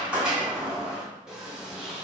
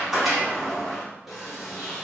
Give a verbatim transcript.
(no speech)